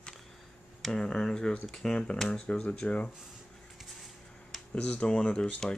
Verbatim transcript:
And Ernest goes to camp and Ernest goes to jail. This is the one that there's like